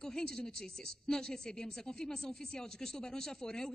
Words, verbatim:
Corrente de notícias. Nós recebemos a confirmação oficial de que os tubarões já foram. Eu